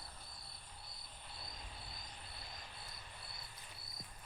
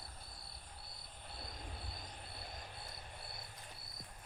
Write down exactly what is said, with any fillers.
(no speech)